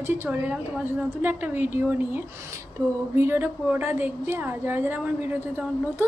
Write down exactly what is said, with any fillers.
চলে এলাম তোমার সাথে নতুন একটা ভিডিও নিয়ে। তো ভিডিওটা পুরোটা দেখবে, আর যারা যারা আমার ভিডিওতে নতুন